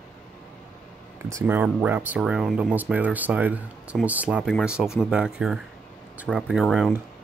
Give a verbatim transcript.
You can see my arm wraps around almost my other side. It's almost slapping myself in the back here. It's wrapping around.